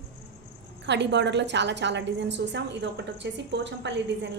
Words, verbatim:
కడి బార్డర్లో చాలా చాలా డిజైన్స్ చూసాం. ఇది ఒకటి వచ్చేసి పోచంపల్లి డిజైన్